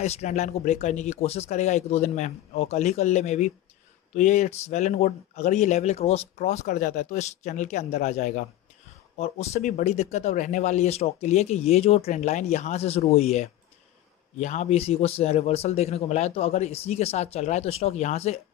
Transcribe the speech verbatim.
इस trend line को break करने की कोशिश करेगा एक दो दिन में, और कल ही कर ले मे बी, तो ये इट्स वेल एंड गुड। अगर ये लेवल क्रॉस क्रॉस कर जाता है तो इस चैनल के अंदर आ जाएगा। और उससे भी बड़ी दिक्कत अब रहने वाली है स्टॉक के लिए कि ये जो ट्रेंड लाइन यहाँ से शुरू हुई है, यहाँ भी इसी को रिवर्सल देखने को मिला है, तो अगर इसी के साथ चल रहा है तो स्टॉक यहाँ से